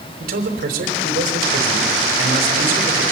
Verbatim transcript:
Until the persecutor was imprisoned, and was considered